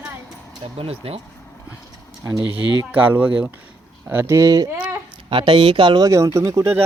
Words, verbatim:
बनच नाही. आणि ही कालवं घेऊन ती आता ही कालवं घेऊन तुम्ही कुठं जा